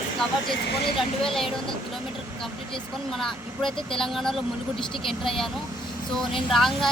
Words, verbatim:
Cover చేసుకొని రెండు వేల ఏడు వందల కిలోమీటర్ కంప్లీట్ చేసుకొని మన ఇప్పుడైతే తెలంగాణలో ములుగు డిస్టిక్ ఎంటర్ అయ్యాను. సో నేను రాగా